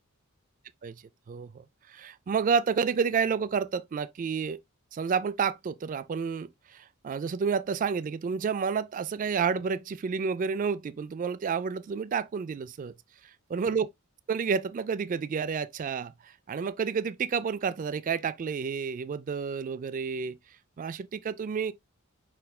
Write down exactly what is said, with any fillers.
ते पाहिजेत. हो, हो. मग आता कधी-कधी काही लोकं करतात ना, की समजा आपण टाकतो, तर आपण अ, जसं तुम्ही आता सांगितलं, की तुमच्या मनात असं काही हार्ट ब्रेकची फिलिंग वगैरे नव्हती, पण तुम्हाला ते आवडलं, तर तुम्ही टाकून दिलं सहज. पण मग लोक पर्सनली घेतात ना कधी-कधी, की "अरे अच्छा!" आणि मग कधी-कधी टीका पण करतात, "अरे काय टाकलंय हे? हे बदल" वगैरे. मग अशी टीका तुम्ही